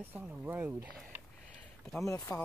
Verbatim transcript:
It's on the road, but I'm gonna follow